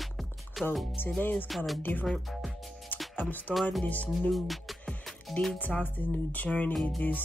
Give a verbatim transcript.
So today is kind of different. I'm starting this new detox, this new journey, this